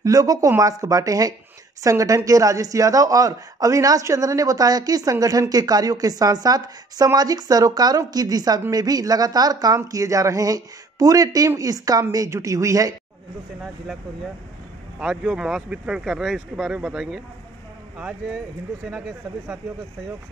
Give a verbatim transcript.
लोगों को मास्क बांटे हैं। संगठन के राजेश यादव और अविनाश चंद्र ने बताया कि संगठन के कार्यों के साथ साथ सामाजिक सरोकारों की दिशा में भी लगातार काम किए जा रहे हैं। पूरी टीम इस काम में जुटी हुई है। हिंदू सेना जिला कोरिया आज जो मास्क वितरण कर रहे हैं इसके बारे में बताएंगे। आज हिंदू सेना के सभी साथियों के सहयोग से